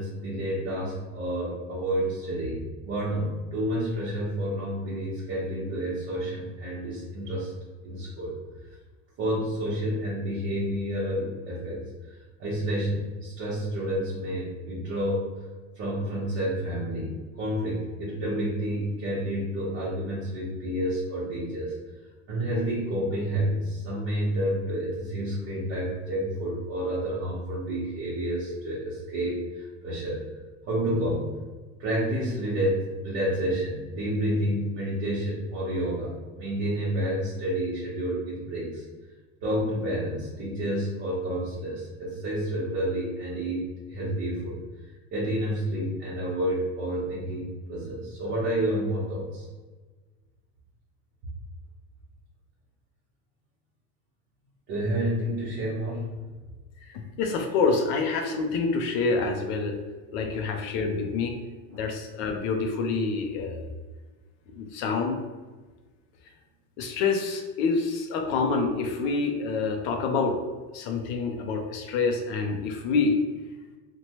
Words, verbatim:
delay tasks, or avoid studying. Burnout. Too much pressure for long periods can lead to exhaustion and disinterest in school. Fourth, social and behavioral effects. Isolation. Stressed students may withdraw from friends and family. Conflict. Irritability can lead to arguments with peers or teachers. Unhealthy coping habits. Some may turn to excessive screen time, junk food, or other harmful behaviors to escape pressure. How to cope? Practice relax- relaxation, deep breathing, meditation, or yoga. Maintain a balanced study schedule with breaks. Talk to parents, teachers, or counselors. Exercise regularly and eat healthy food. Get enough sleep and avoid overthinking results. So, what are your more thoughts? Do you have anything to share more? Yes, of course. I have something to share as well, like you have shared with me. That's uh, beautifully uh, sound. Stress is a common. If we uh, talk about something about stress, and if we